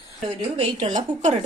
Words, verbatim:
ഒരു വെയിറ്റുള്ള കുക്കർ എടുക്കും.